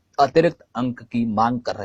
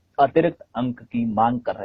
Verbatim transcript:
अतिरिक्त अंक की मांग कर रहे